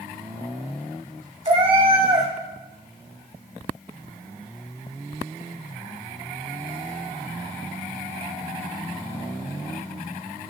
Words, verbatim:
(no speech)